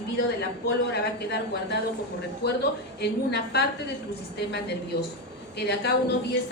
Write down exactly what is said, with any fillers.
El residuo de la pólvora va a quedar guardado como recuerdo en una parte de tu sistema nervioso, que de acá a unos diez